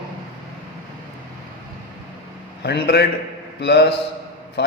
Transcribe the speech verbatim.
hundred plus